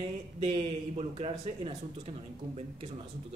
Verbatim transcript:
de involucrarse en asuntos que no le incumben, que son los asuntos